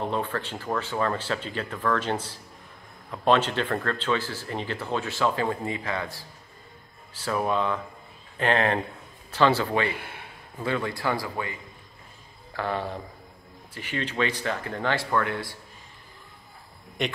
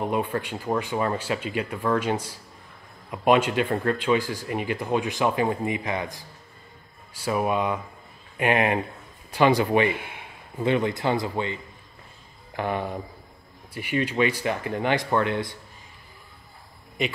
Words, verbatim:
a low friction torso arm, except you get divergence, a bunch of different grip choices, and you get to hold yourself in with knee pads. So, uh, and tons of weight, literally tons of weight. Uh, it's a huge weight stack, and the nice part is